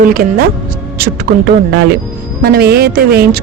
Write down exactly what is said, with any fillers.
కింద చుట్టుకుంటూ ఉండాలి. మనం ఏ అయితే వేయించు